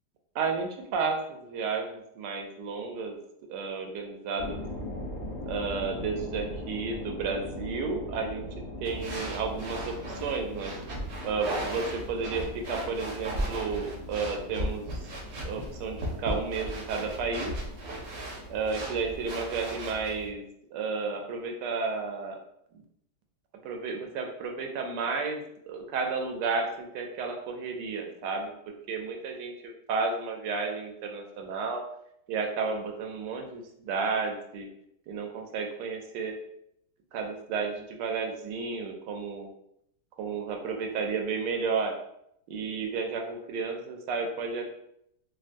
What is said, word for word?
A gente faz essas viagens mais longas, hã, organizadas, hã, dentro daqui do Brasil, a gente tem algumas opções, né. Hã, você poderia ficar, por exemplo, hã, temos a opção de ficar um mês em cada país, hã, que daí seria uma viagem mais, hã, aproveitar aprove você aproveita mais cada lugar sem ter aquela correria, sabe. Porque muita gente faz uma viagem internacional e acaba botando um monte de cidades e e não consegue conhecer cada cidade devagarzinho, como como aproveitaria bem melhor. E viajar com criança, sabe, pode